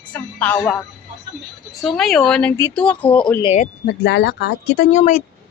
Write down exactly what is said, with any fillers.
isang tawag. So ngayon, nandito ako ulit, naglalakad. Kita nyo may